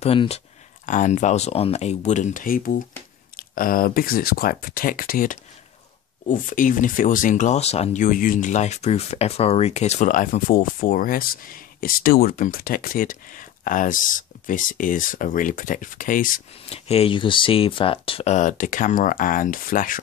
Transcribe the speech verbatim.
happened, and that was on a wooden table. Uh, because it's quite protected, of, even if it was in glass and you were using the LifeProof F R E case for the iPhone four or four S, it still would have been protected, as this is a really protective case. Here you can see that uh, the camera and flash